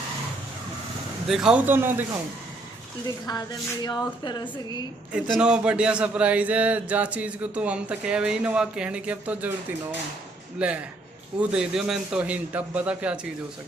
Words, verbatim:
दिखाऊं तो ना दिखाऊं? दिखा दे, मेरी आँख तरस गई। इतना बढ़िया सरप्राइज है, जा चीज को तू हम तक कह ना वहाँ कहने की अब तो जरूरत ही ना ले, वो दे दियो मैंने तो हिंट। अब बता क्या चीज हो सकती।